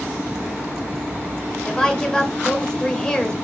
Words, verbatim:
If I give up those three hairs,